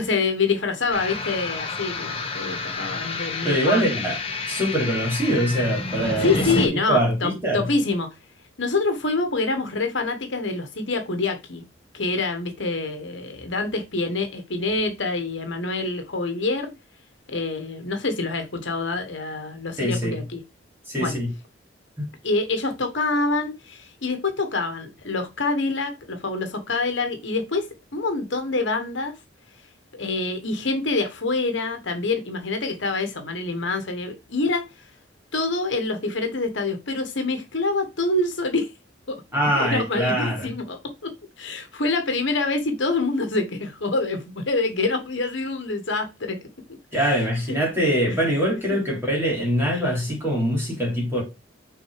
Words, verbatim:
Se disfrazaba, viste, así. Pero igual era súper conocido, o sea, para sí, sí, no, top, topísimo. Nosotros fuimos porque éramos re fanáticas de los Siria Kuriaki, que eran, viste, Dante Spinetta y Emmanuel Jovillier. Eh, no sé si los has escuchado, uh, los Siria sí, Kuriaki. Sí, bueno, sí. Eh, ellos tocaban y después tocaban los Cadillac, los fabulosos Cadillac, y después un montón de bandas eh, y gente de afuera también. Imagínate que estaba eso, Marilyn Manson, y era todo en los diferentes estadios, pero se mezclaba todo el sonido. Ay, era malísimo. Claro. Fue la primera vez y todo el mundo se quejó después de que no había sido un desastre. Claro, imagínate, bueno, igual creo que por él en algo así como música tipo